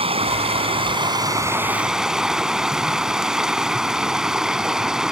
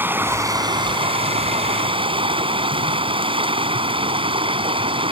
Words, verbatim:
(no speech)